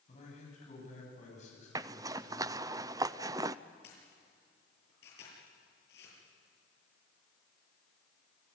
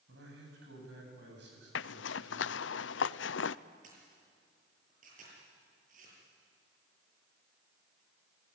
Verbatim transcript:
But I have to go back by the six o'clock train.